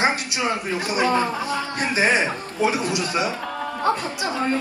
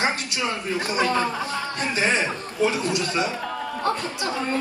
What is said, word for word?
다람쥐 줄 알고 욕하고 있는 했는데 월드컵 보셨어요? 아 봤죠.